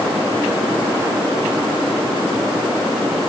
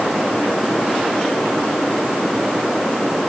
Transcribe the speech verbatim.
(no speech)